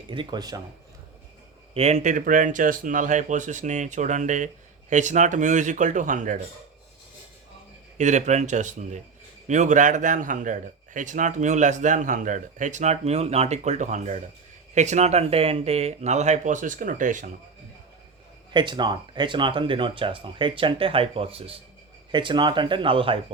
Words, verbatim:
ఇది క్వశ్చన్. ఏంటి రిప్రజెంట్ చేస్తుంది నల్ హైపోథిసిస్ని చూడండి. H not mu is equal to hundred, ఇది రిప్రజెంట్ చేస్తుంది. Mu greater than hundred, H not mu less than hundred, H not mu naught equal to hundred. H not అంటే ఏంటి? Null హైపోథిసిస్కి notation. H not H not అని denote చేస్తాం. H అంటే hypothesis, H not అంటే null hypothesis.